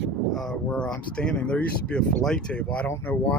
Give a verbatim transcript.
uh, where I'm standing. There used to be a fillet table. I don't know why.